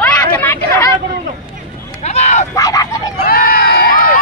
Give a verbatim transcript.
Vamos!